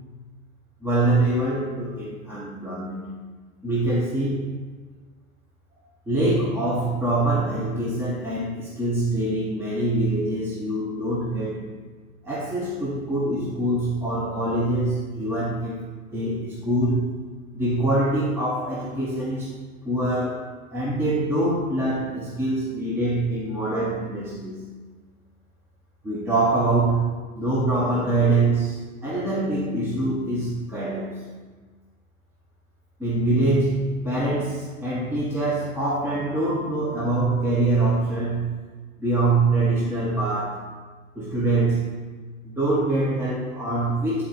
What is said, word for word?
vulnerable to in unemployment. We can see lack of proper education and skills training. Many villages you don't get access to good schools or colleges. Even if they school, the quality of education is poor and they don't learn skills needed in modern industries. We talk about no proper guidance. Another big issue is guidance. In village, parents and teachers often don't know about career options beyond traditional path. Students don't get help on which